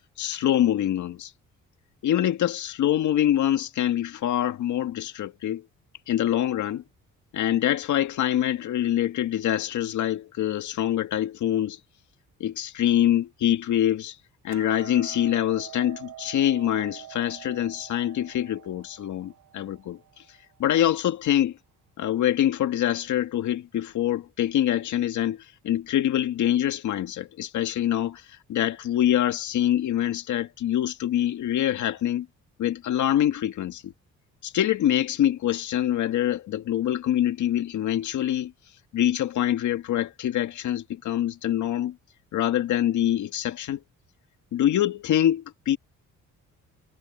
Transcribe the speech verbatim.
slow moving ones. Even if the slow moving ones can be far more destructive in the long run, and that's why climate related disasters like uh, stronger typhoons, extreme heat waves, and rising sea levels tend to change minds faster than scientific reports alone ever could. But I also think uh, waiting for disaster to hit before taking action is an incredibly dangerous mindset, especially now that we are seeing events that used to be rare happening with alarming frequency. Still, it makes me question whether the global community will eventually reach a point where proactive actions becomes the norm rather than the exception. Do you think